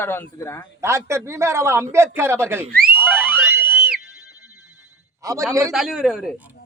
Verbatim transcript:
doctor Bhimrao Ambedkar அவர்கள் அவர் தலைவர் அவரு